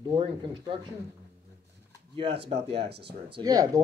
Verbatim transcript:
During construction? You asked about the access road. So yeah, yeah.